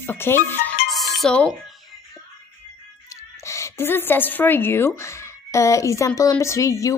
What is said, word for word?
Okay, so this is just for you. Uh, example number three, you